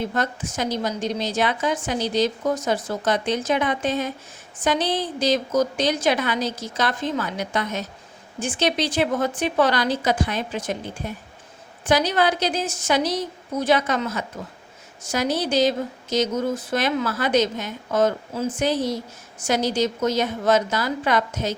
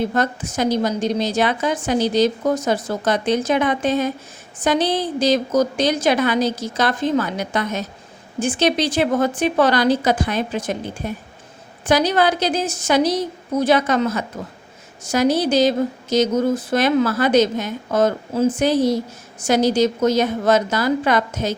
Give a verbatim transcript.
भक्त शनि मंदिर में जाकर शनि देव को सरसों का तेल चढ़ाते हैं। शनि देव को तेल चढ़ाने की काफ़ी मान्यता है, जिसके पीछे बहुत सी पौराणिक कथाएं प्रचलित हैं। शनिवार के दिन शनि पूजा का महत्व। शनि देव के गुरु स्वयं महादेव हैं और उनसे ही शनि देव को यह वरदान प्राप्त है